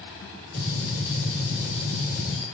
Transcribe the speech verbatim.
(no speech)